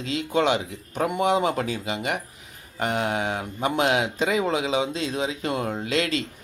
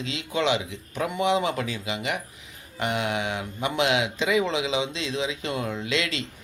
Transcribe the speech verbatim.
ஈக்குவலாக இருக்குது. பிரமாதமாக பண்ணியிருக்காங்க. நம்ம திரை உலகில் வந்து இது வரைக்கும் லேடி